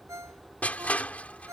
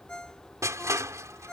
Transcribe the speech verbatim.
(no speech)